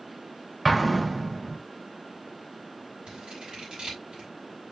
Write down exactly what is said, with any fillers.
(no speech)